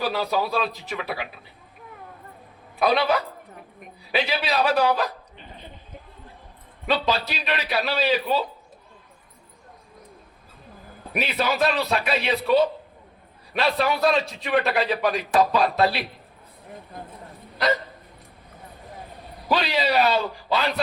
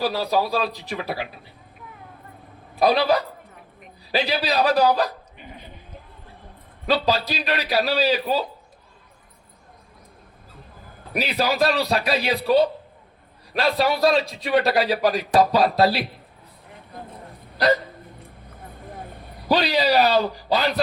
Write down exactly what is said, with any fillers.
నా సంవత్సరాలు చిచ్చు పెట్టకంటాను. అవునబ్బా? నేను చెప్పింది అబద్ధం అబ్బా? నువ్వు పక్కింటోడికి అన్నం వేయకు, నీ సంవత్సరాలు నువ్వు చక్కగా చేసుకో, నా సంవత్సరాలు చిచ్చు పెట్టకని చెప్పాలి. తప్ప తల్లి